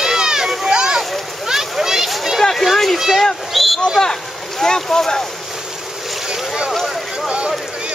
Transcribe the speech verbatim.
Back behind you, Sam. Fall back. Sam, fall back.